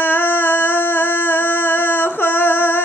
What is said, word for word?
(no speech)